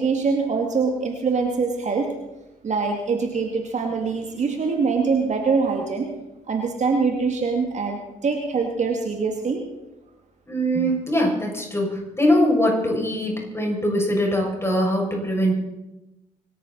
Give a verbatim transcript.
Education also influences health, like educated families usually maintain better hygiene, understand nutrition, and take healthcare seriously. Yeah, that's true. They know what to eat, when to visit a doctor, how to prevent